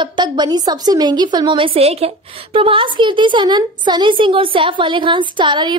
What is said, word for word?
अब तक बनी सबसे महंगी फिल्मों में से एक है। प्रभास, कीर्ति सेनन, सनी सिंह और सैफ अली खान स्टारर ये